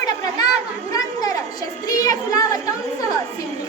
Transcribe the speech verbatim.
Pratap Purandar Kshatriya कुलावतंसह Sindhu